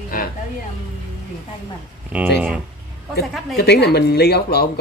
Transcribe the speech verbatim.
à. Tới miền Tây mình. Ừ. Có xe khách này cái tiếng này mình ly ốc lộn